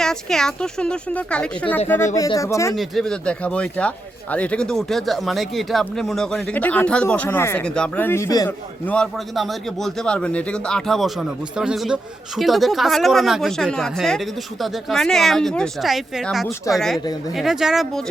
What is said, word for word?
আজকে এত সুন্দর সুন্দর কালেকশন আপনারা পেয়ে যাচ্ছেন। আমরা নেটের ভিতর দেখাবো এটা, আর এটা কিন্তু উঠে মানে কি এটা আপনি মনে করেন এটা কিন্তু আঠা বসানো আছে, কিন্তু আপনারা নেবেন নেওয়ার পরে কিন্তু আমাদেরকে বলতে পারবেন না এটা কিন্তু আঠা বসানো, বুঝতে পারছেন? কিন্তু সুতা দিয়ে কাজ করা না কিন্তু এটা, হ্যাঁ এটা কিন্তু সুতা দিয়ে কাজ করা না, কিন্তু এটা এমবুশ টাইপের কাজ করা। এটা যারা